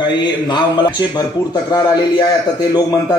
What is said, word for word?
काही नावाचे भरपूर तक्रार आलेली आहे. आता ते लोक म्हणतात